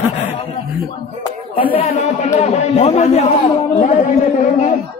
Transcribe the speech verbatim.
पंद्रह नौ पंद्रह